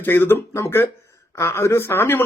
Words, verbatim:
ചെയ്തതും നമുക്ക് ഒരു സാമ്യമുണ്ട്.